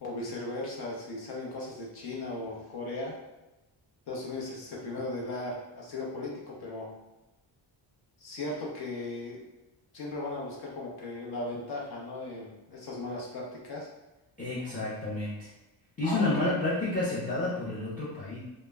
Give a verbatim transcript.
O viceversa, si saben cosas de China o Corea, Estados Unidos es el primero de dar asilo político, pero cierto que siempre van a buscar como que la ventaja, ¿no? En estas malas prácticas. Exactamente. Y es una mala práctica aceptada por el otro país.